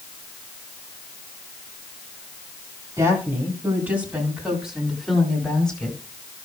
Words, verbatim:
Daphne, who had just been coaxed into filling a basket,